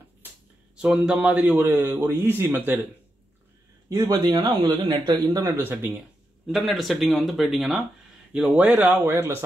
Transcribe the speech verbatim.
So இந்த மாதிரி ஒரு ஒரு ஈஸி மெத்தடு. இது பார்த்தீங்கன்னா உங்களுக்கு net internet setting. Internet setting வந்து போயிட்டீங்கன்னா இதில் ஒயரா ஒயர்லெஸ்